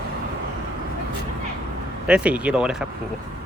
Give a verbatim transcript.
ได้สี่กิโลนะครับ